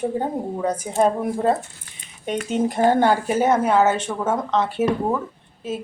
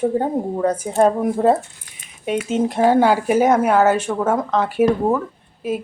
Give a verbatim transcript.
গ্রাম গুড় আছে। হ্যাঁ বন্ধুরা, এই তিনখানা নারকেলে আমি আড়াইশো গ্রাম আখের গুড়